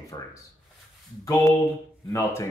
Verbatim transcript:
furnace. Gold melting